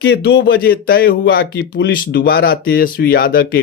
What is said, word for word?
के दो बजे तय हुआ कि पुलिस दोबारा तेजस्वी यादव के